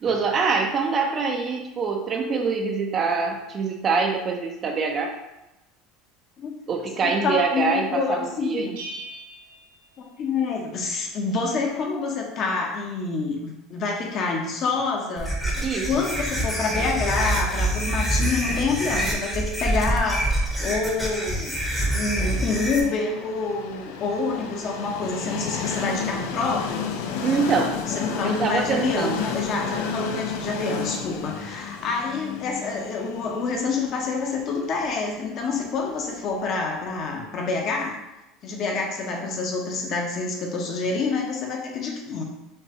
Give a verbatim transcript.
Duas horas. Ah, então dá pra ir, tipo, tranquilo e visitar, te visitar e depois visitar B H. Ou ficar em Então, B H e passar um dia assim, aí. é, você, como você tá e vai ficar em Viçosa, quando Isso. você for para B H, para Brumadinho, não tem avião, você vai ter que pegar ou um, um Uber ou, ou ônibus, alguma coisa assim. Não sei se você vai de carro próprio. Então, Você não falou eu que vai tava de avião, pensando. né? Já, já não falou que é de, de avião, desculpa. Aí essa- o, o restante do passeio vai ser tudo terrestre. Então, assim, quando você for para B H, de B H que você vai para essas outras cidadezinhas que eu estou sugerindo, aí você vai ter que ir de carro.